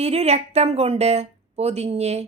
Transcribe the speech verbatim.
തിരുരക്തം കൊണ്ട് പൊതിഞ്ഞ്